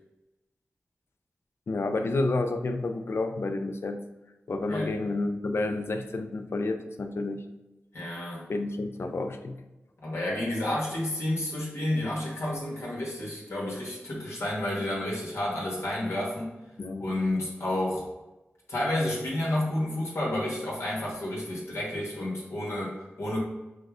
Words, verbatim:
Ja, aber diese Saison ist auf jeden Fall gut gelaufen bei denen bis jetzt. Aber wenn man Ja. gegen den Tabellensechzehnten verliert, ist natürlich Ja. wenig Chancen auf Aufstieg. Aber ja, gegen diese Abstiegsteams zu spielen, die im Abstiegskampf sind, kann richtig, glaube ich, richtig tückisch sein, weil die dann richtig hart alles reinwerfen. Ja. Und auch teilweise spielen ja noch guten Fußball, aber richtig oft einfach so richtig dreckig und ohne, ohne